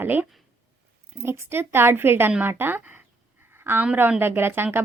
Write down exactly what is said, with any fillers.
next third field అనమాట, arm round దగ్గర చంక